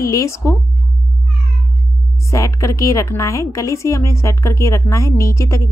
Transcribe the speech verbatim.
Less को set करके रखना है, गले से हमें सेट करके रखना है नीचे तक।